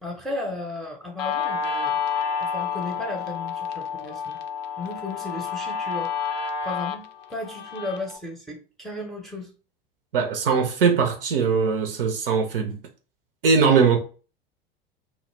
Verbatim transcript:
Après, heu, apparemment, on enfin, on connaît pas la vraie nourriture japonaise, nous. Nous, pour nous, c'est des sushis, tu vois? Apparemment, pas du tout là-bas, c'est c'est carrément autre chose. Bah, ça en fait partie, hein, ça, ça en fait énormément.